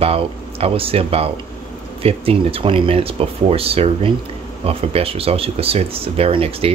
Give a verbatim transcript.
about, I would say about fifteen to twenty minutes before serving. Uh, for best results, you could serve this the very next day.